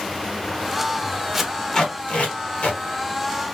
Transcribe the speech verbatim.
(no speech)